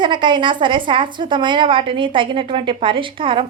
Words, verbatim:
తనకైనా సరే శాశ్వతమైన వాటిని తగినటువంటి పరిష్కారం